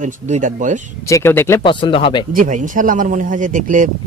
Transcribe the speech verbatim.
দুই দাঁত বয়স, যে কেউ দেখলে পছন্দ হবে। জি ভাই, ইনশাআল্লাহ আমার মনে হয় যে দেখলে